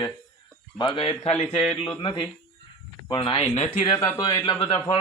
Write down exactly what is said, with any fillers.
બાગાયત ખાલી છે એટલું જ નથી, પણ અહીં નથી રહેતા તો એટલા બધા ફળ